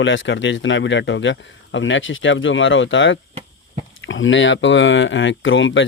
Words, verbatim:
Less कर दिया जितना भी डाटा हो गया। अब नेक्स्ट स्टेप जो हमारा होता है, हमने यहाँ पर क्रोम पे